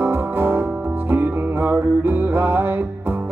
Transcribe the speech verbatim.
It's getting harder to hide